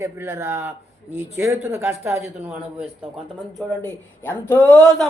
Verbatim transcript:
పిల్లరా నీ చేతుల కష్టాజితను అనుభవిస్తావు. కొంతమంది చూడండి ఎంతో